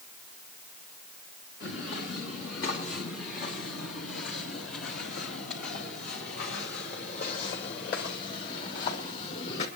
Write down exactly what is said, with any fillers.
(no speech)